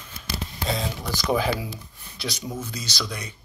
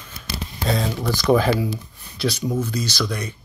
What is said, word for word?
And let's go ahead and just move these so they